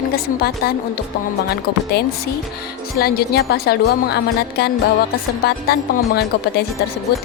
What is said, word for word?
kesempatan untuk pengembangan kompetensi. Selanjutnya pasal dua mengamanatkan bahwa kesempatan pengembangan kompetensi tersebut